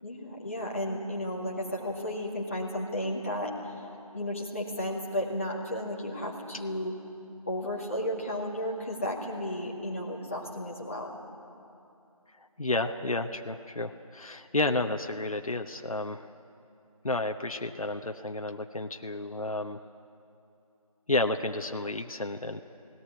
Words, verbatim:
Yeah, yeah, and, you know, like I said, hopefully you can find something that, you know, just makes sense, but not feeling like you have to overfill your calendar because that can be, you know, exhausting as well. Yeah, yeah, true, true. Yeah, no, that's a great ideas. Um, no, I appreciate that. I'm definitely gonna look into um, yeah, look into some leagues and and